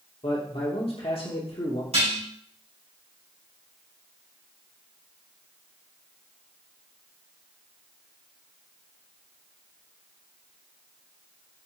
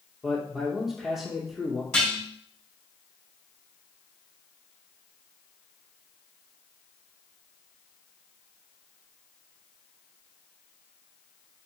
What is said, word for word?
But my one's passing it through one.